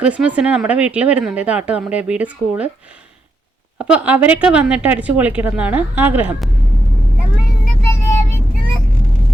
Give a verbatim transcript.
ക്രിസ്മസിന് നമ്മുടെ വീട്ടിൽ വരുന്നുണ്ട്. ഇതാട്ടോ നമ്മുടെ എബിയുടെ സ്കൂള്. അപ്പോൾ അവരൊക്കെ വന്നിട്ട് അടിച്ചു പൊളിക്കണം എന്നാണ് ആഗ്രഹം.